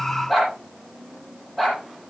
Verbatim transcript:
(no speech)